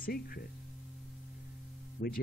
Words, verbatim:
secret, which